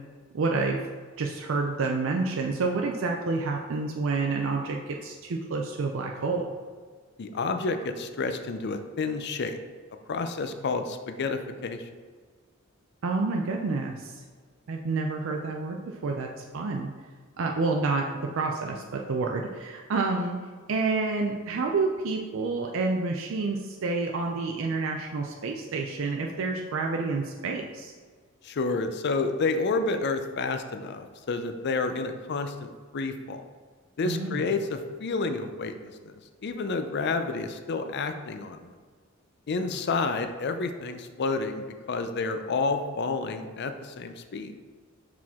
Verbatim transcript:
what I've just heard them mention. So, what exactly happens when an object gets too close to a black hole? The object gets stretched into a thin shape, a process called spaghettification. Oh my goodness. I've never heard that word before. That's fun. Uh, well, not the process, but the word. Um, and how do people and machines stay on the International Space Station if there's gravity in space? Sure, so they orbit Earth fast enough so that they are in a constant free fall. This creates a feeling of weightlessness, even though gravity is still acting on them. Inside, everything's floating because they are all falling at the same speed.